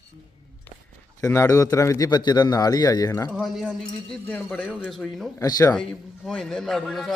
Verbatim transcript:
ਤੇ ਨਾੜੂ ਉਤਰਾ ਵੀਰ ਜੀ ਬੱਚੇ ਦਾ ਨਾਲ ਹੀ ਆ ਜੇ ਹਨਾ। ਹਾਂਜੀ ਹਾਂਜੀ ਵੀਰ ਜੀ ਦਿਨ ਬੜੇ ਹੋ ਗਏ ਸੂਈ ਨੂੰ। ਅੱਛਾ ਹੋਏ ਨੇ ਨਾੜੂ